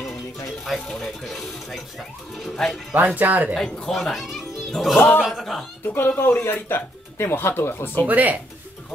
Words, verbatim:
お願い。はい、俺来る。はい、来た。はい、ワンチャンあるで。はい、来ない。ドカドカとかドカドカ俺やりたい。でもハトが欲しい。ここで